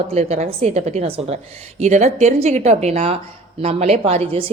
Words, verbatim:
இருக்க ரகசியத்தை பற்றி நான் சொல்கிறேன். இதெல்லாம் தெரிஞ்சுக்கிட்டோம் அப்படின்னா நம்மளே பாதி ஜோசி